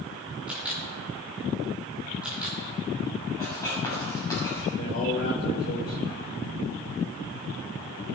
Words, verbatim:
All around success.